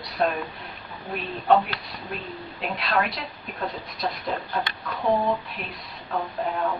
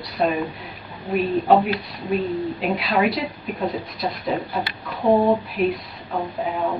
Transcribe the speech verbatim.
So we obviously we encourage it because it's just a, a core piece of our